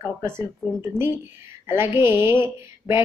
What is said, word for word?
అవకాశం ఎక్కువ ఉంటుంది. అలాగే బ్యాక్